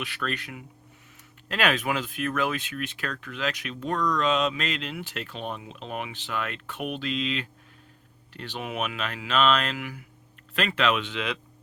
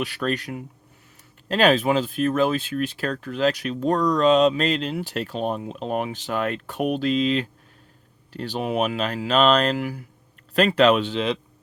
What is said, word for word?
illustration. And now he's one of the few Rally Series characters that actually were uh, made in Take along alongside Coldy, Diesel one ninety-nine. I think that was it.